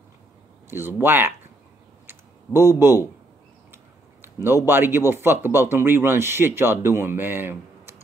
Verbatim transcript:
is whack. Boo boo. Nobody give a fuck about them rerun shit y'all doing, man.